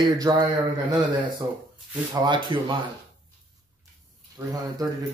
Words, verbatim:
air dryer, I don't got none of that, so this is how I kill mine. three hundred thirty degrees.